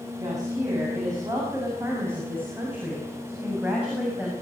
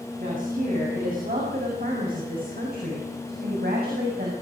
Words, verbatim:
Here, it is well for the farmers of this country to congratulate them